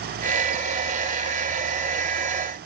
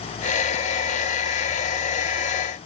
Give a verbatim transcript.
(no speech)